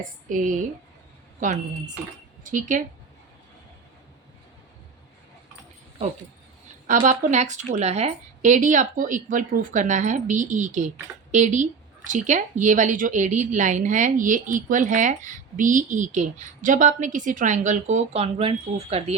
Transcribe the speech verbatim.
S A congruency. ठीक है, okay. अब आपको नेक्स्ट बोला है ए डी आपको इक्वल प्रूफ करना है बी ई के। ए डी, ठीक है, ये वाली जो ए डी लाइन है ये इक्वल है बी ई के। जब आपने किसी ट्राइंगल को कॉन्ग्रुएंट प्रूफ कर दिया